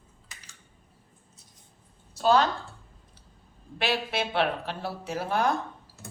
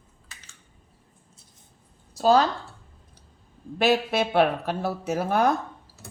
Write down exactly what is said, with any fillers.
Kon bake paper kan lo til nga